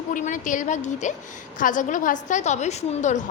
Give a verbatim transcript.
পরিমাণে তেল বা ঘিতে খাজাগুলো ভাজতে হয়, তবেই সুন্দর হয়।